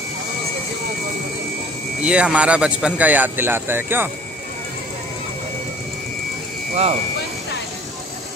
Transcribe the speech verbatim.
ये हमारा बचपन का याद दिलाता है, क्यों? वाह।